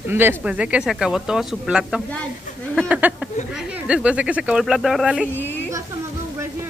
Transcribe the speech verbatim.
Después de que se acabó todo su plato. Después de que se acabó el plato, ¿verdad, Ali? Sí.